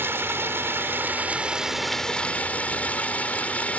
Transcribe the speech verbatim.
(no speech)